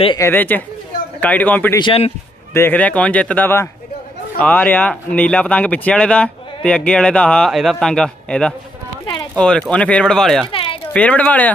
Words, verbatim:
ਤੇ ਇਹਦੇ ਚ ਕਾਈਟ ਕੰਪੀਟੀਸ਼ਨ ਦੇਖਦੇ ਆ कौन जितदा वा। आ रहा नीला पतंग पिछे वाले दा ते अगे वाले दा आह एदा पतंग एदा और उन्हें फिर बढ़वा लिया फिर बढ़वा लिया